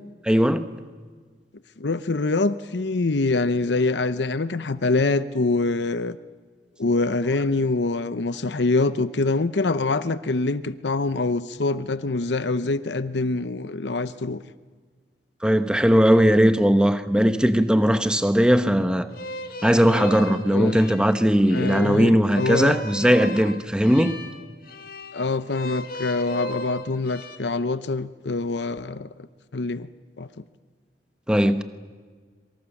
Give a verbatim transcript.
ايوه. في في الرياض في يعني زي زي أماكن حفلات و... وأغاني و- ومسرحيات وكده. ممكن أبقى أبعت لك اللينك بتاعهم أو الصور بتاعتهم، وإزاي أو إزاي تقدم لو عايز تروح. طيب ده حلو قوي، يا ريت والله، بقالي كتير جدا ما رحتش السعودية، فعايز اروح اجرب. لو ممكن تبعت لي العناوين آه هو وهكذا وازاي قدمت، فاهمني؟ اه فاهمك. آه، وهبقى ابعتهم لك على الواتساب، آه، وخليهم ابعتهم. طيب.